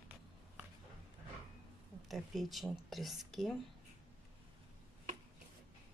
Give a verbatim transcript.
Это печень трески.